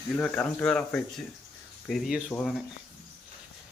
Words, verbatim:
இதில் கரண்ட் வேறு ஆஃப் ஆயிடுச்சு. பெரிய சோதனை.